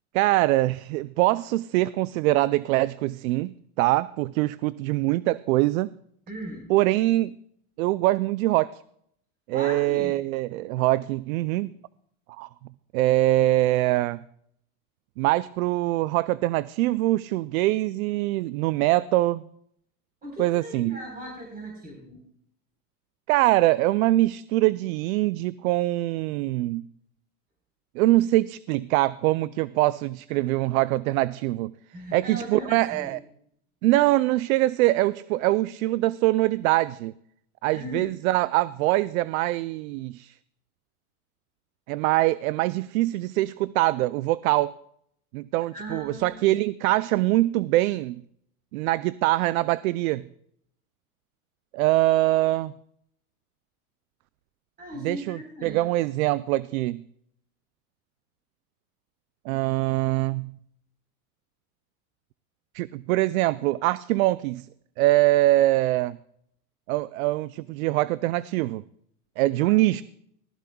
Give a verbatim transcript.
Cara, posso ser considerado eclético sim, tá? Porque eu escuto de muita coisa. Hum. Porém, eu gosto muito de rock. Ai, É... Rock, uhum. É... Mais pro rock alternativo, shoegaze, no metal, o que coisa assim. seria rock alternativo? Cara, é uma mistura de indie com... Eu não sei te explicar como que eu posso descrever um rock alternativo. É que, É tipo, não é... alternativo. é- Não, não chega a ser. É o tipo, é o estilo da sonoridade. Às Hum. vezes a, a voz é mais, é mais, é mais difícil de ser escutada, o vocal. Então, tipo, só que ele Ah, encaixa muito bem na guitarra e na bateria. Ah, ah, achei deixa eu pegar um interessante. exemplo aqui. Ah, por exemplo, Arctic Monkeys. É... É um é um tipo de rock alternativo. É de um nicho.